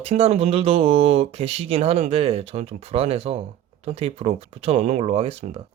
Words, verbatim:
튄다는 분들도 계시긴 하는데 저는 좀 불안해서 턴테이프로 붙여 놓는 걸로 하겠습니다.